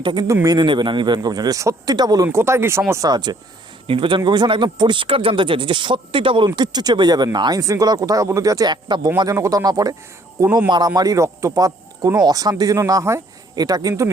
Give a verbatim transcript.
এটা কিন্তু মেনে নেবে না নির্বাচন কমিশন। সত্যিটা বলুন, কোথায় কি সমস্যা আছে? নির্বাচন কমিশন একদম পরিষ্কার জানতে চাইছে যে সত্যিটা বলুন, কিচ্ছু চেপে যাবেন না। আইন শৃঙ্খলার কোথায় অবনতি আছে, একটা বোমা যেন কোথাও না পড়ে, কোনো মারামারি রক্তপাত কোনো অশান্তি যেন না হয়, এটা কিন্তু